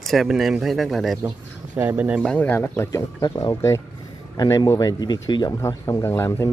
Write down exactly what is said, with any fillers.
Xe bên em thấy rất là đẹp luôn, xe bên em bán ra rất là chuẩn, rất là ok. Anh em mua về chỉ việc sử dụng thôi, không cần làm thêm